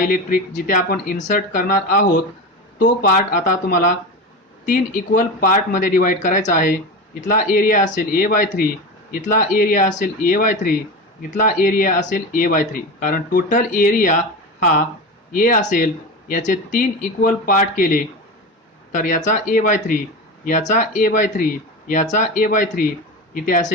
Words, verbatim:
Electric जिथे आपण insert करणार आहोत तो पार्ट आता तुम्हाला तीन इक्वल पार्टमध्ये डिवाइड करायचा आहे. इथला एरिया असेल ए बाय थ्री, इथला एरिया असेल ए बाय थ्री, इथला एरिया असेल ए बाय थ्री. कारण टोटल एरिया हा ए असेल, याचे तीन इक्वल पार्ट केले तर याचा ए बाय थ्री, याचा ए बाय थ्री, याचा ए बाय थ्री, इथे असेल